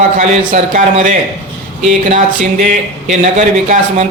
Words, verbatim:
खालील सरकारमध्ये एकनाथ शिंदे हे नगर विकास मंत्री